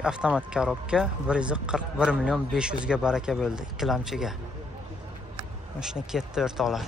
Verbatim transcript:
Avtomat korobka bir yuz qirq bir million besh yuz ga baraka bo'ldi ikkilamchiga. Mashina ketdi o'rtoqlar.